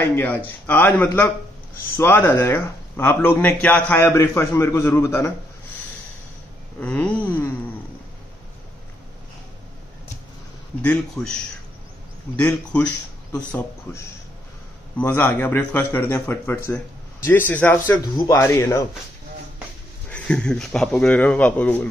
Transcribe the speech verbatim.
खाएंगे आज आज मतलब स्वाद आ जाएगा। आप लोग ने क्या खाया ब्रेकफास्ट में मेरे को जरूर बताना। दिल खुश, दिल खुश तो सब खुश, मजा आ गया। ब्रेकफास्ट करते हैं फटफट से। जिस हिसाब से धूप आ रही है ना पापा को पापा को बोल